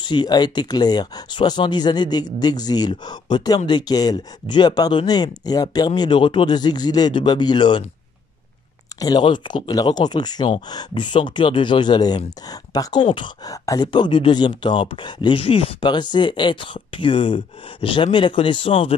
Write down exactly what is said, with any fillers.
a été clair, soixante-dix années d'exil, au terme desquelles Dieu a pardonné et a permis le retour des exilés de Babylone et la, la reconstruction du sanctuaire de Jérusalem. Par contre, à l'époque du deuxième temple, les Juifs paraissaient être pieux. Jamais la connaissance de